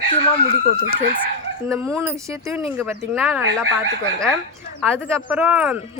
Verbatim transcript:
முக்கியமாக முடி கொட்டும் ஃப்ரெண்ட்ஸ். இந்த மூணு விஷயத்தையும் நீங்கள் பார்த்திங்கன்னா நல்லா பார்த்துக்கோங்க. அதுக்கப்புறம்